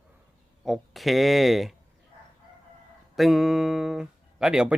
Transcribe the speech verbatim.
โอเคตึงแล้วเดี๋ยวไป